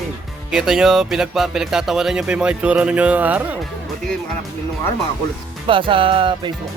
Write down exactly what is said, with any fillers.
Kita nyo, pinagpa, pinagtatawanan nyo pa yung mga itsura nyo araw. Buti kayo mga nakamin nung araw, mga kulot. Ba sa Facebook?